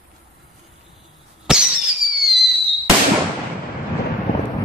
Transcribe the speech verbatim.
(no speech)